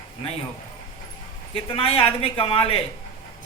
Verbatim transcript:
नहीं होगा। कितना ही आदमी कमा ले,